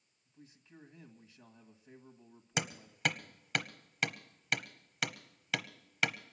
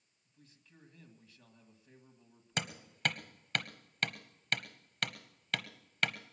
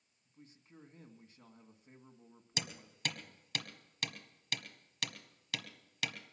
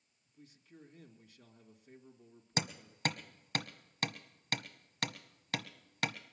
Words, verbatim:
If we secure him, we shall have a favorable report by the public.